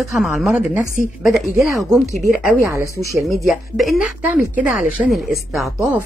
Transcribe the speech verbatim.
مع المرض النفسي بدأ يجي لها هجوم كبير قوي على السوشيال ميديا بانها بتعمل كده علشان الاستعطاف